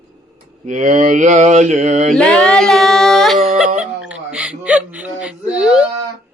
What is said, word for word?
La la la la la.